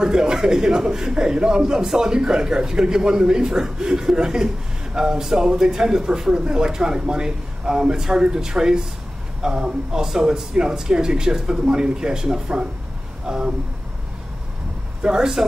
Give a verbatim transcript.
that way, you know, hey, you know, I'm, I'm selling you credit cards. You're going to give one to me for, right? Um, so they tend to prefer the electronic money. Um, it's harder to trace. Um, also, it's, you know, it's guaranteed because you have to put the money in the cash in up front. Um, there are some